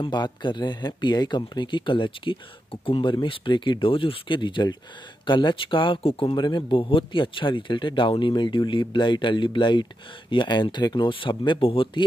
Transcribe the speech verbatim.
हम बात कर रहे हैं पीआई कंपनी की क्लच की कुकुम्बर में स्प्रे की डोज और उसके रिजल्ट। क्लच का कुकुम्बर में बहुत ही अच्छा रिजल्ट है। Downy mildew, leaf blight, early blight या एंथ्रेक्नोज सब में बहुत ही